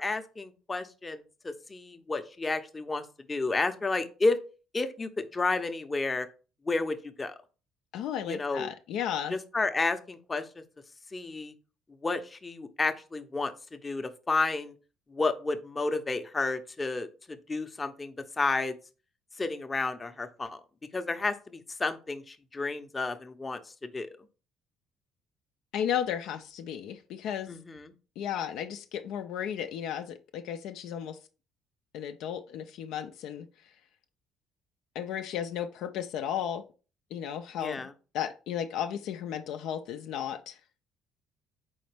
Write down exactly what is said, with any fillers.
asking questions to see what she actually wants to do. Ask her like, if if you could drive anywhere, where would you go? Oh, I You like know, that. Yeah. just start asking questions to see what she actually wants to do, to find what would motivate her to to do something besides sitting around on her phone, because there has to be something she dreams of and wants to do. I know there has to be because Mhm. yeah, and I just get more worried at, you know, as it like I said, she's almost an adult in a few months, and I worry if she has no purpose at all, you know, how Yeah. that you know, like, obviously her mental health is not